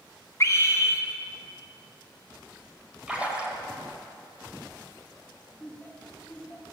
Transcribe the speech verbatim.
(no speech)